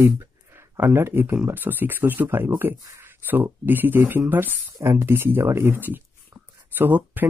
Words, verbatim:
under F inverse. So six goes to five. Okay, so this is F inverse and this is our F G. So hope friends